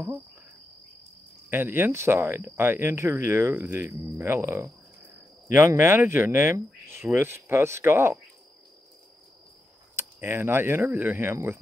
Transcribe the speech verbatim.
And inside, I interview the mellow young manager named Swiss Pascal. And I interview him with